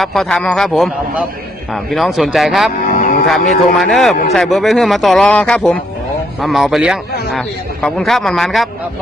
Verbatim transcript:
ครับพอทำครับผมพี่น้องสนใจครับครับมีโทรมาเนอะผมใส่เบอร์ไปเพื่อมาต่อรองครับผมมาเหมาไปเลี้ยงขอบคุณครับมันๆครับ